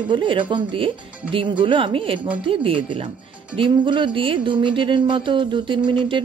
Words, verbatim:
বলে এরকম দিয়ে ডিমগুলো আমি এর মধ্যে দিয়ে দিলাম। ডিমগুলো দিয়ে দু মিনিটের মতো দু তিন মিনিটের